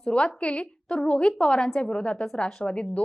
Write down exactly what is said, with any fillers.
सुरुवात केली तर रोहित पवारांच्या विरोधातच राष्ट्रवादी